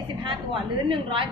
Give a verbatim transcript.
สิบห้าตัวหรือหนึ่งร้อย